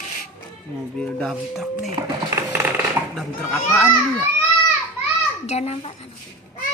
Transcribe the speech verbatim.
Mobil dump truck nih. Dump truck apaan ini ya? Jangan nampak kan?